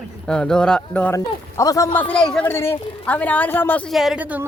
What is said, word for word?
Dora Dora അപ്പൊ സംഭാഷണ അവനാണ് സംഭാഷണം ഷെയർ ഇട്ട് തിന്നു.